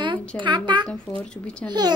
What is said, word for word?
మొత్తం ఫోర్ చూపించాను.